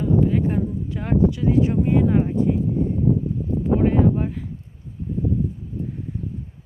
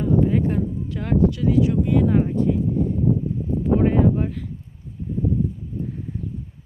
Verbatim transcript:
হবে, কারণ চার্জ যদি জমিয়ে না রাখি পরে আবার